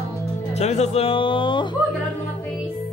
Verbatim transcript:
재밌었어요.